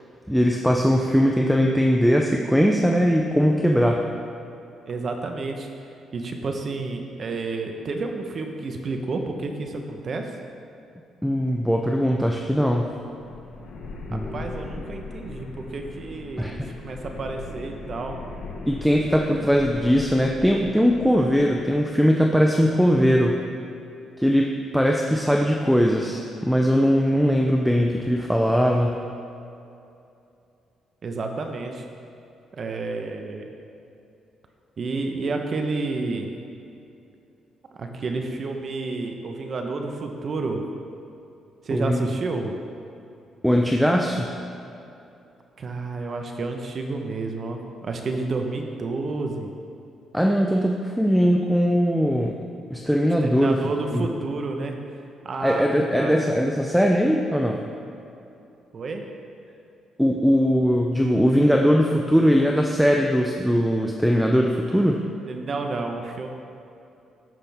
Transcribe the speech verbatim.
E eles passam o filme tentando entender a sequência, né? E como quebrar. Exatamente. E tipo assim, é, teve algum filme que explicou por que que isso acontece? Hum, boa pergunta, acho que não. Rapaz, eu nunca entendi por que que isso começa a aparecer e tal. E quem que tá por trás disso, né? Tem, tem um coveiro, tem um filme que aparece um coveiro, que ele parece que sabe de coisas, mas eu não, não lembro bem o que, que ele falava. Exatamente. É, E, e aquele aquele filme O Vingador do Futuro, você já O, assistiu? o Antigaço? Cara, eu acho que é antigo mesmo, ó. Acho que é de dois mil e doze. Ah, não, então eu tô confundindo com o Exterminador. Exterminador do Futuro, né? É, é, Ah, de- é dessa, é cara. dessa série aí ou não? Oi? O, o, digo, o Vingador do Futuro, ele é da série do, do Exterminador do Futuro? Não, não. O filme.